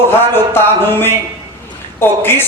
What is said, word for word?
हरता हूँ मैं, ओ किस